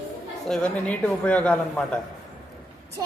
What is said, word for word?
So ఇవన్నీ నీటి ఉపయోగాలు అన్నమాట.